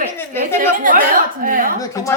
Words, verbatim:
재밌는데 생각보다 같은데요? 네, 정말